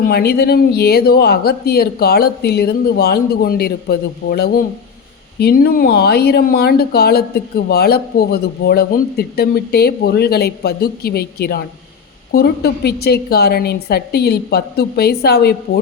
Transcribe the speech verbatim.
மனிதனும் ஏதோ அகத்தியர் காலத்திலிருந்து வாழ்ந்து கொண்டிருப்பது போலவும் இன்னும் ஆயிரம் ஆண்டு காலத்துக்கு வாழப்போவது போலவும் திட்டமிட்டே பொருள்களை பதுக்கி வைக்கிறான். குருட்டு பிச்சைக்காரனின் சட்டியில் பத்து பைசாவை போட்டு